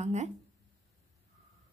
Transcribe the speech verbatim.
வாங்க.